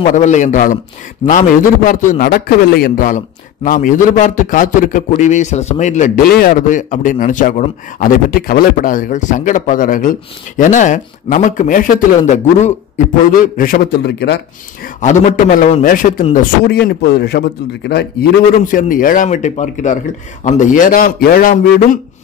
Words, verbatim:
வரவில்லை என்றாலும், நாம் எதிர்பார்த்தது நடக்கவில்லை என்றாலும், நாம் எதிர்பார்த்து காத்திருக்கக்கூடியவை சில சமயத்தில் டிலே ஆகுது அப்படின்னு நினைச்சா கூட அதை பற்றி கவலைப்படாதீர்கள், சங்கடப்படாதீர்கள். என நமக்கு மேஷத்தில் இருந்த குரு இப்பொழுது ரிஷபத்தில் இருக்கிறார். அது மட்டுமல்லாமல் மேஷத்தில் இருந்த சூரியன் இப்போது ரிஷபத்தில் இருக்கிறார். இருவரும் சேர்ந்து ஏழாம் வீட்டை பார்க்கிறார்கள். அந்த ஏழாம் ஏழாம் வீடும்